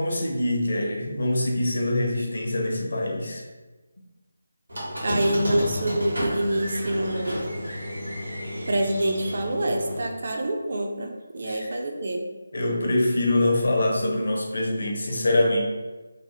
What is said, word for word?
Vamos seguir, Kelly. Vamos seguir sendo resistência nesse país. Aí, nosso digníssimo presidente falou, é, se tá caro, não compra. E aí faz o quê? Eu prefiro não falar sobre o nosso presidente, sinceramente.